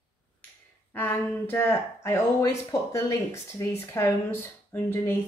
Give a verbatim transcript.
And uh, I always put the links to these combs underneath